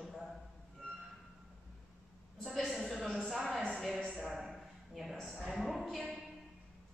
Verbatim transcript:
что-то вверх. Ну, соответственно, все то же самое с левой стороны. Не бросаем руки.